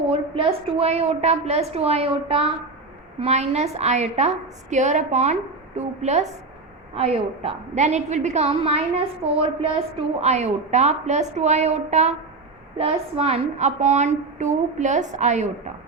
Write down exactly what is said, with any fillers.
Four plus two iota plus two iota minus iota square upon two plus iota. Then it will become minus four plus two iota plus two iota plus one upon two plus iota.